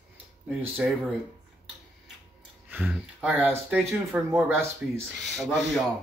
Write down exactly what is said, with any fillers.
You need to savor it. Alright guys, stay tuned for more recipes. I love you all.